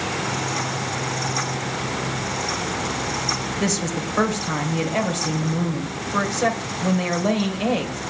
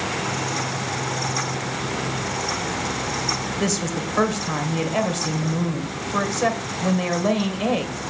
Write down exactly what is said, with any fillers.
This was the first time he had ever seen the moon, for except when they are laying eggs,